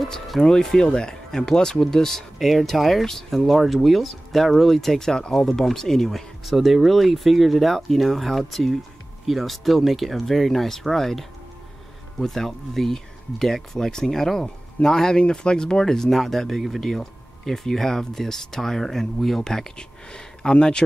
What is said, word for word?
I don't really feel that. And plus with this air tires and large wheels, that really takes out all the bumps anyway. So they really figured it out, you know, how to, you know, still make it a very nice ride without the deck flexing at all. Not having the flex board is not that big of a deal if you have this tire and wheel package. I'm not sure